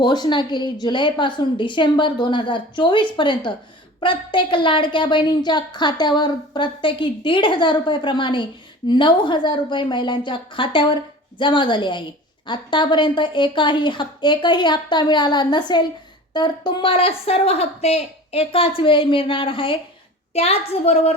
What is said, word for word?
घोषणा केली. जुलैपासून डिसेंबर दोन हजार चोवीस पर्यंत प्रत्येक लाडक्या बहिणींच्या खात्यावर प्रत्येकी दीड हजार रुपये नऊ हजार रुपये महिलांच्या खात्यावर जमा झाले आहे. आत्तापर्यंत एकाही हप एकही हप्ता मिळाला नसेल तर तुम्हाला सर्व हप्ते एकाच वेळी मिळणार आहे. त्याचबरोबर